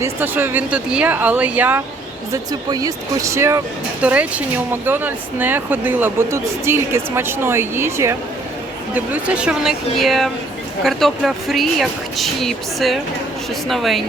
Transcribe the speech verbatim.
Звісно, що він тут є, але я за цю поїздку ще в Туреччині у Макдональдс не ходила, бо тут стільки смачної їжі. Дивлюся, що в них є картопля фрі, як чіпси, щось новеньке.